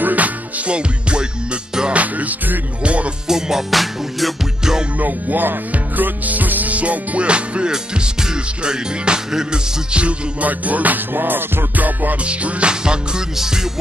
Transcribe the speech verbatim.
slowly waiting to die. It's getting harder for my people, yet we don't know why. Cutting sisters on welfare, these kids can't eat. Innocent children like birds, minds turned out by the streets. I couldn't see it.